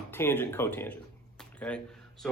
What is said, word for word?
tangent, cotangent, okay? So